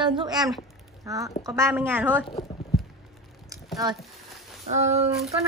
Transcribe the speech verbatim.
Đơn giúp em này. Đó, có ba mươi ngàn thôi. Rồi. Ờ, con